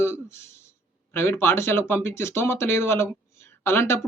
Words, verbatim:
Private పాఠశాలకు పంపించే స్తోమత లేదు వాళ్ళకు. అలాంటప్పుడు